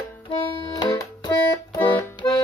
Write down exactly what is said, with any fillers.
(no speech)